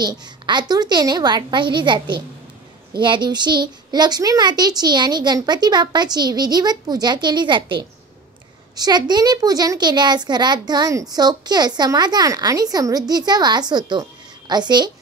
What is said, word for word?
आतुरतेने वाट पाहिली जाते। या दिवशी लक्ष्मी मातेची आणि गणपती बाप्पाची विधिवत पूजा केली जाते। श्रद्धेने पूजन केल्यास घरात धन, सौख्य, समाधान आणि समृद्धीचा वास होतो, असे